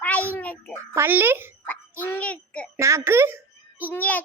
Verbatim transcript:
பல்லு இங்க இருக்கு, நாக்கு இங்க